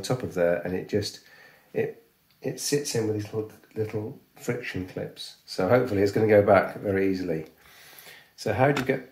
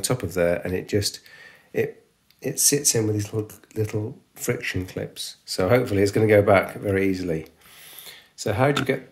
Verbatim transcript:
top of there, and it just it it sits in with these little, little friction clips. So hopefully it's going to go back very easily. So how do you get